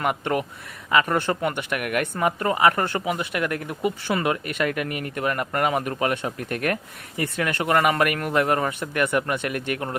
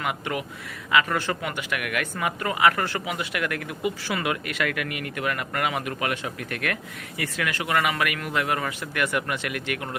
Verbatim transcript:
মাত্র আঠারোশো পঞ্চাশ টাকা গাইস, মাত্র আঠারোশো পঞ্চাশ টাকাতে কিন্তু খুব সুন্দর এই শাড়িটা নিয়ে নিতে পারেন আপনারা আমাদের রূপালী শপটি থেকে। স্ক্রিনে শো করা নাম্বারে ইমো, ভাইবার, হোয়াটসঅ্যাপ দেওয়া আছে, আপনারা চাইলে যে কোনো